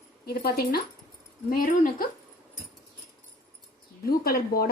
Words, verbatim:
இது பாத்தீங்கன்னா மெரூனுக்கு blue colour border